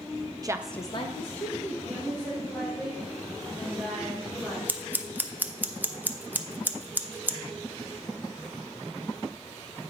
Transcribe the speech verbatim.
Just as like